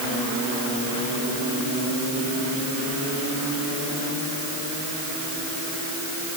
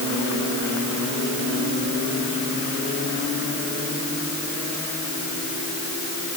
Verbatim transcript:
(no speech)